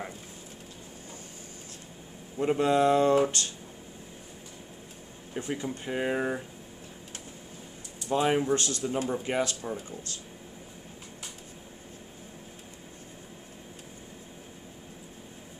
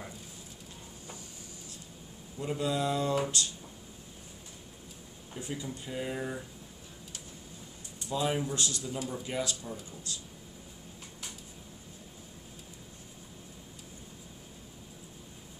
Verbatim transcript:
What about if we compare volume versus the number of gas particles?